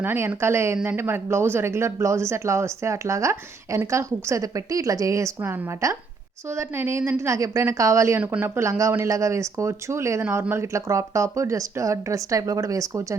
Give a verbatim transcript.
వెనకాల ఏంటంటే మనకి బ్లౌజ్ రెగ్యులర్ బ్లౌజెస్ ఎట్లా వస్తాయి అట్లాగా వెనకాల హుక్స్ అయితే పెట్టి ఇట్లా చేసేసుకున్నాను అనమాట. సో దట్ నేను ఏంటంటే నాకు ఎప్పుడైనా కావాలి అనుకున్నప్పుడు లంగావణిలాగా వేసుకోవచ్చు, లేదా నార్మల్గా ఇట్లా క్రాప్ టాప్ జస్ట్ డ్రెస్ టైప్లో కూడా వేసుకోవచ్చు.